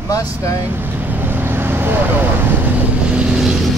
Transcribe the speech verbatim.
Mustang four door.